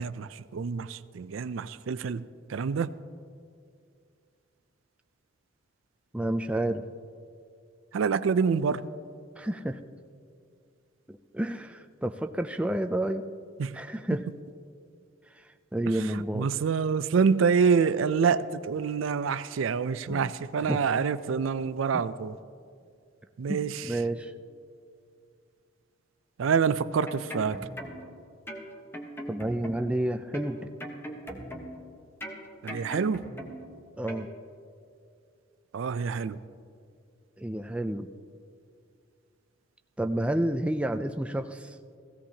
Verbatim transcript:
محشي كرنب، محشي بتنجان، محشي فلفل، الكلام ده. ما مش عارف. هل الاكله دي من بره؟ طب فكر شوية طيب. هي من بره. بس اصل انت ايه قلقت تقول انها محشي او مش محشي، فانا عرفت انها من بره على طول. ماشي ماشي. تمام، انا فكرت في اكل. طب أيوة، هل هي حلو؟ هي حلو. اه. اه هي حلو. هي حلو. طب هل هي على اسم شخص؟